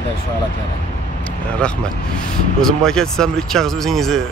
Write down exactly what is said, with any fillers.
Shu holatlarda. Rahmat. O'zim boy aka, sizdan bir ikki og'iz o'zingizni